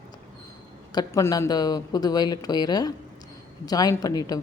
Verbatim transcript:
cut பண்ண அந்த புது வயலட் ஒயரை ஜாயின் பண்ணிட்டோம்